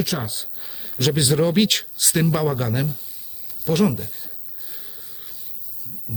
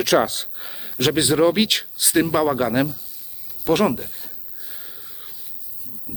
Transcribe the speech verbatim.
czas, żeby zrobić z tym bałaganem porządek.